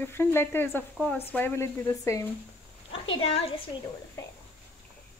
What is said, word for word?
Different letters, of course. Why will it be the same? Okay, now I'll just read all of it.